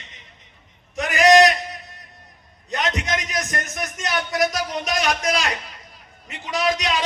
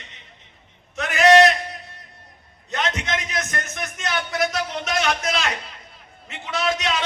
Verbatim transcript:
तर हे या ठिकाणी जे सेन्ससनी आजपर्यंत गोंधळ घातलेला आहे, मी कुणावरती